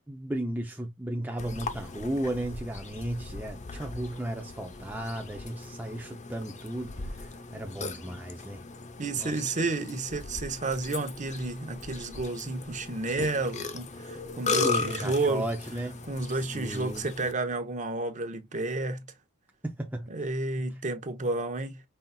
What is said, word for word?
Brinca, chu- brincava muito na rua, né? Antigamente, é, tinha rua que não era asfaltada, a gente saía chutando tudo. Era bom demais, né? E Nossa, vocês faziam aquele, aqueles golzinhos com chinelo, com, com dois golzinho tijolos, caixote, né? com os dois tijolos que você Isso. pegava em alguma obra ali perto. Ei, tempo bom, hein?